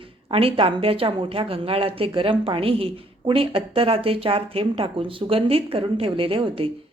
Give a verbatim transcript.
आणि तांब्याच्या मोठ्या गंगाळातले गरम पाणीही कुणी अत्तराचे चार थेंब टाकून सुगंधित करून ठेवलेले होते.